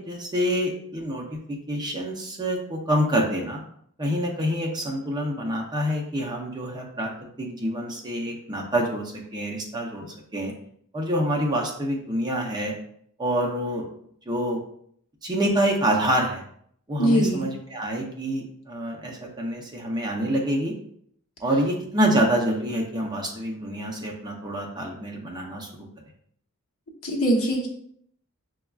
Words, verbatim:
जैसे ये नोटिफ़िकेशंस को कम कर देना, कहीं न कहीं एक संतुलन बनाता है कि हम जो है प्राकृतिक जीवन से एक नाता जोड़ सकें, रिश्ता जोड़ सकें और जो हमारी वास्तविक दुनिया है और वो जो जीने का एक आधार है, वो हमें जी। समझ में आए कि अ, ऐसा करने से हमें आने लगेगी और ये कितना ज़्यादा ज़रूरी है कि हम वास्तविक दुनिया से अपना थोड़ा तालमेल बनाना शुरू करें। जी, देखिए